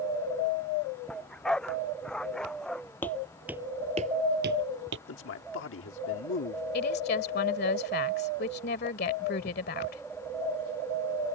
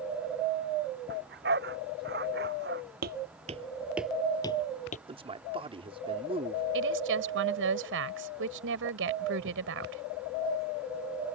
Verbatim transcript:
Since my body has been moved. It is just one of those facts which never get brooded about.